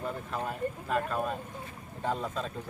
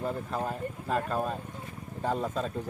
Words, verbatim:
খাওয়ায় না খাওয়ায় এটা আল্লাহ ছাড়া কেউ